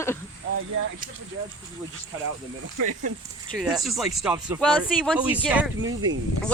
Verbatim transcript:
Uh, yeah, except for Judge, because we'll just cut out in the middle, man. True that. It's just like stops the Well, fart. see, once oh, you get... stopped moving.